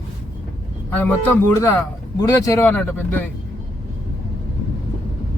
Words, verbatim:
అది మొత్తం బూడిద బూడిద చెరువు అన్నట్టు పెద్దది.